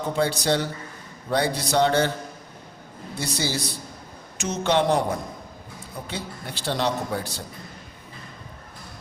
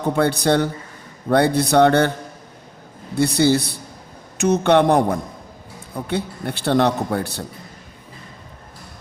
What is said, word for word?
occupied cell, write this order. This is two comma one. Okay, next unoccupied cell.